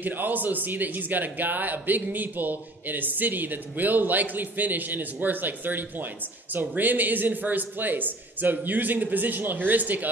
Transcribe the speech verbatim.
You can also see that he's got a guy, a big meeple in a city that will likely finish and is worth like thirty points. So Rim is in first place. So using the positional heuristic of